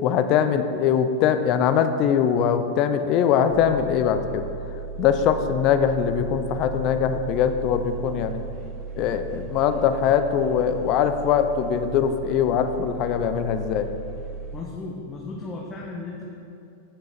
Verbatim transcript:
وهتعمل ايه وبتعمل يعني عملت ايه وبتعمل ايه وهتعمل ايه بعد كده. ده الشخص الناجح اللي بيكون في حياته ناجح بجد، هو بيكون يعني مقدر حياته وعارف وقته بيهدره في ايه وعارف كل حاجه بيعملها ازاي. مظبوط مظبوط. هو فعلا ان انت